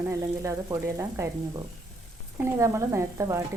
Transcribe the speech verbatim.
അല്ലെങ്കിൽ അത് പൊടിയെല്ലാം കരിഞ്ഞു പോകും. ഇനി ഇത് നമ്മൾ നേരത്തെ വാട്ടി